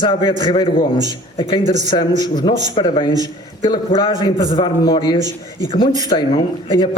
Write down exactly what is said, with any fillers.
Elizabeth Ribeiro Gomes, a quem endereçamos os nossos parabéns pela coragem em preservar memórias e que muitos teimam em